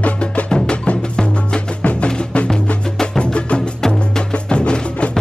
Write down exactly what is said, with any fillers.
(no speech)